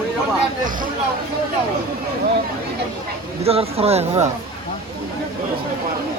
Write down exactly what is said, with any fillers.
Dito ka sa saraya ka.